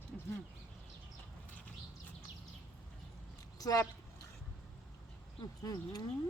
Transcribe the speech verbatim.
แซ่บ